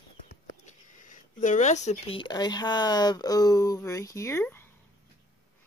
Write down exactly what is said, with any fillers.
The recipe I have over here.